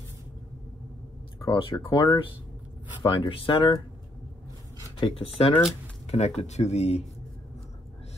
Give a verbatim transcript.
Cross your corners, find your center, take the center, connect it to the